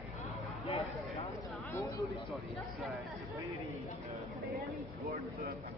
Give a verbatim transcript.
Yes. Mondo di story, it's uh, really uh, worth uh,